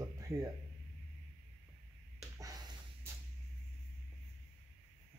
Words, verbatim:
here.